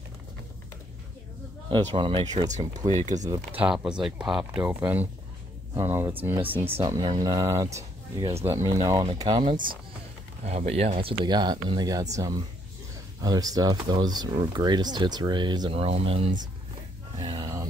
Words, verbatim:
I just want to make sure it's complete because the top was like popped open. I don't know if it's missing something or not. You guys let me know in the comments. Uh, but yeah, that's what they got. And they got some other stuff. Those were greatest hits Rays and Romans. And